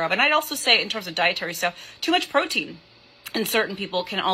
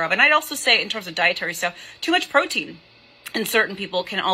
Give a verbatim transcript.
And I'd also say in terms of dietary stuff, too much protein in certain people can also